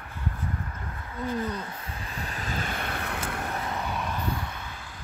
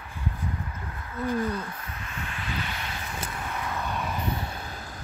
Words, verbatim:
Mm.